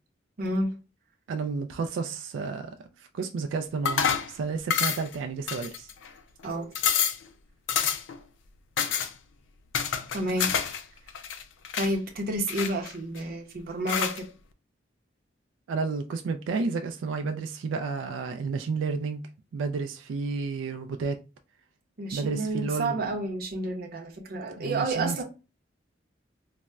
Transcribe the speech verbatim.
مم. انا متخصص آه، في قسم ذكاء اصطناعي، بس انا لسه في سنه تالته يعني لسه بدرس. اه. تمام. طيب بتدرس ايه بقى في ال- في البرمجة كده؟ انا القسم بتاعي ذكاء اصطناعي، بدرس فيه بقى الماشين ليرنينج، بدرس فيه روبوتات، الماشين بدرس فيه ليرنينج اللي هو صعب قوي. الماشين ليرنينج على فكرة، الاي اي الماشين. اصلا